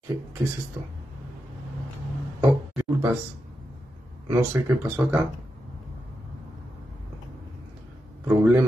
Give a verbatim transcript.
¿Qué, qué es esto? Oh, disculpas. No sé qué pasó acá. Problema.